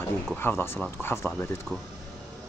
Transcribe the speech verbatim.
دينكم، حافظوا على صلاتكم، حافظوا على عبادتكم،